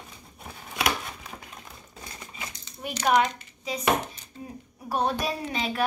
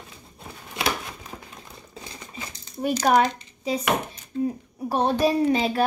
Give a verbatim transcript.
we got this golden mega